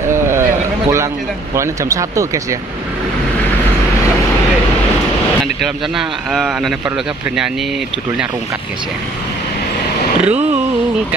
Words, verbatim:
uh, pulang pulangnya jam satu guys ya. Dan di dalam sana uh, anak-anak Perluga bernyanyi judulnya Rungkat guys ya. Rungkat.